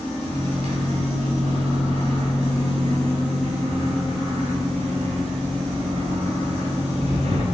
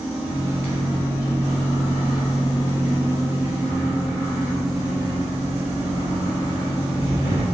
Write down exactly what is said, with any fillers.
(no speech)